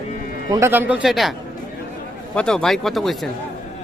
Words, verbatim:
কোনটা দাম চলছে এটা? কত ভাই, কত কইছেন?